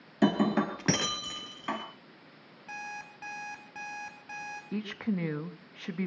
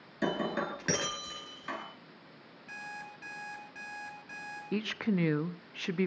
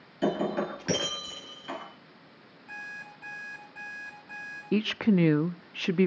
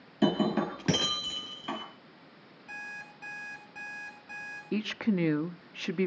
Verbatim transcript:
Each canoe should be